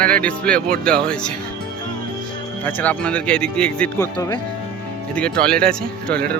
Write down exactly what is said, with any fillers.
একটা display board দেওয়া হয়েছে। তাছাড়া আপনাদেরকে এদিক দিয়ে এক্সিট করতে হবে। এদিকে টয়লেট আছে, টয়লেটের